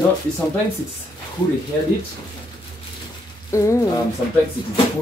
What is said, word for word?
No, sometimes it's fully headed. Mm. Um, sometimes it is full